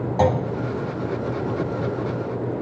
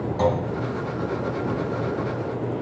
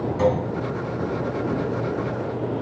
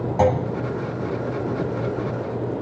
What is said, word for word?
(no speech)